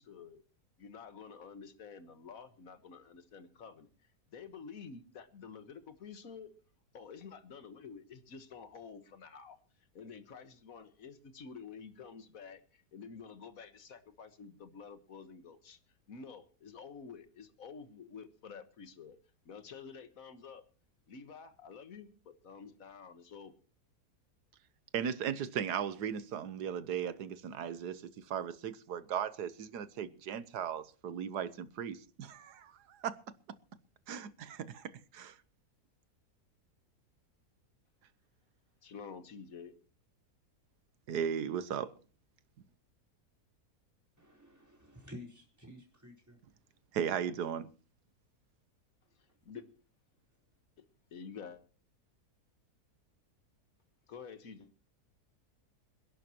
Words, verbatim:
to, you're not going to understand the law, you're not going to understand the covenant. They believe that the Levitical priesthood, oh, it's not done away with, it's just on hold for now. And then Christ is going to institute it when he comes back, and then we're going to go back to sacrificing the blood of bulls and goats. No, it's over with. It's over with for that priesthood. Melchizedek, thumbs up. Levi, I love you, but thumbs down. It's over. And it's interesting. I was reading something the other day. I think it's in Isaiah sixty-five or six, where God says he's going to take Gentiles for Levites and priests. Shalom, T J. Hey, what's up? Peace, peace, preacher. Hey, how you doing? The, you got. Go ahead, T J.